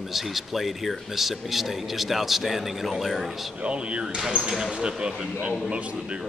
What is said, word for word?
as he's played here at Mississippi State, just outstanding in all areas. All year he's kind of seen him step up in, in most of the bigger